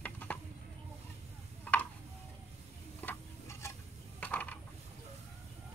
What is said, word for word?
(no speech)